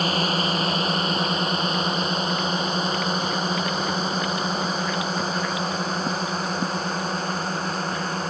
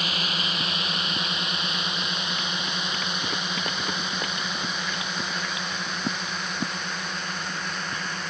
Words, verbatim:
(no speech)